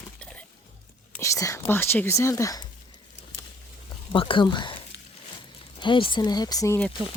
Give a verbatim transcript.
İşte bahçe güzel de bakım. Her sene hepsini yine topluyorum.